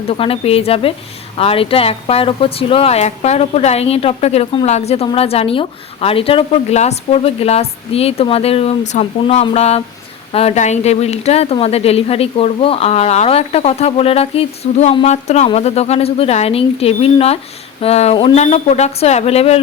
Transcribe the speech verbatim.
দোকানে পেয়ে যাবে। আর এটা এক পায়ের ওপর ছিল, আর এক পায়ের ওপর ডাইনিং টপটা কীরকম লাগছে তোমরা জানিও। আর এটার ওপর গ্লাস পড়বে, গ্লাস দিয়েই তোমাদের সম্পূর্ণ আমরা ডাইনিং টেবিলটা তোমাদের ডেলিভারি করব। আর আরও একটা কথা বলে রাখি, শুধু মাত্র আমাদের দোকানে শুধু ডাইনিং টেবিল নয়, অন্যান্য প্রোডাক্টসও অ্যাভেলেবেল